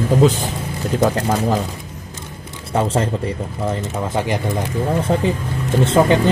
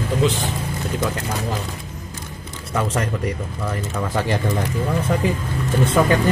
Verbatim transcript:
tembus, jadi pakai manual. Tahu saya seperti itu. Oh, ini Kawasaki ada lagi. Kawasaki jenis soketnya